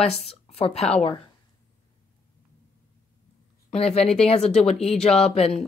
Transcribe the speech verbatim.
quest for power. And if anything has to do with Egypt and